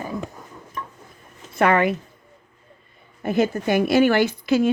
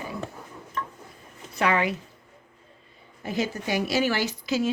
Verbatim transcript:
Sorry. I hit the thing. Anyways, can you